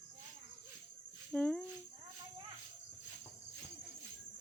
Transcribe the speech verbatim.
อืม